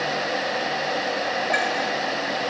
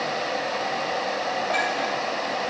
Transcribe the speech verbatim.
(no speech)